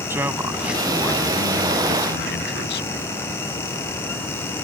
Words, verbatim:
So